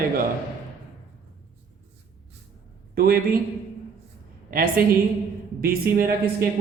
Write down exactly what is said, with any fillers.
आएगा to A B. ऐसे ही B C मेरा किसके